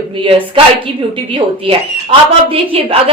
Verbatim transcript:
Sky की beauty भी होती है। आप अब देखिए, अगर